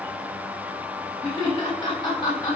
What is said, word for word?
(no speech)